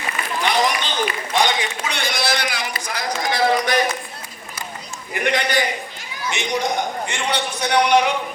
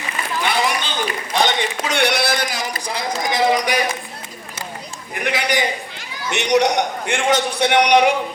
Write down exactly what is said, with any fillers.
నా వంతు వాళ్ళకి ఎప్పుడు వెళ్ళాలని నా వంతు సహాయ సహకారాలు ఉంటాయి. ఎందుకంటే మీరు కూడా మీరు కూడా చూస్తూనే ఉన్నారు.